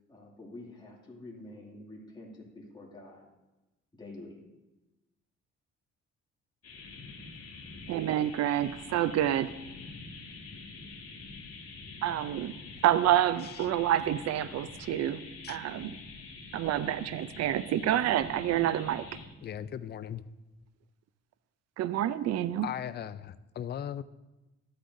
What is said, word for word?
uh, but we have to remain repentant before God daily. Amen, Greg. So good. Um, I love real life examples too. Um, I love that transparency. Go ahead. I hear another mic. Yeah, good morning. Good morning, Daniel. I uh, I love